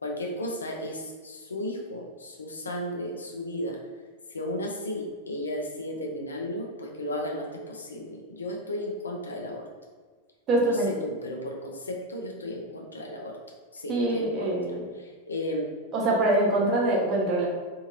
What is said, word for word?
cualquier cosa es su hijo, su sangre, su vida. Si aún así ella decide terminarlo, pues que lo haga lo antes posible. Yo estoy en contra del aborto. Tú No estás sé en... tú, pero por concepto yo estoy en contra del aborto. Sí, estoy en Sí, contra. eh, Eh, o sea, pero en contra de, contra